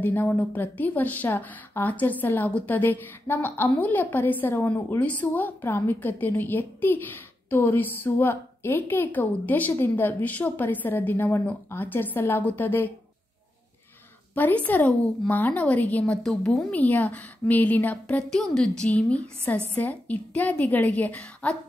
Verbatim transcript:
ದಿನವನ್ನು ಪ್ರತಿ ವರ್ಷ ಆಚರಿಸಲಾಗುತ್ತದೆ. ನಮ್ಮ ಅಮೂಲ್ಯ ಪರಿಸರವನ್ನು ಉಳಿಸುವ ಪ್ರಾಮುಖ್ಯತೆಯನ್ನು ಎತ್ತಿ ತೋರಿಸುವ ಏಕೈಕ ಉದ್ದೇಶದಿಂದ ವಿಶ್ವ ಪರಿಸರ ದಿನವನ್ನು ಆಚರಿಸಲಾಗುತ್ತದೆ. ಪರಿಸರವು ಮಾನವರಿಗೆ ಮತ್ತು ಭೂಮಿಯ ಮೇಲಿನ ಪ್ರತಿಯೊಂದು ಜೀವಿ, ಸಸ್ಯ ಇತ್ಯಾದಿಗಳಿಗೆ